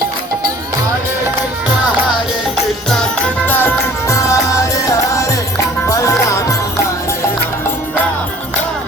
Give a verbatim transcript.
(no speech)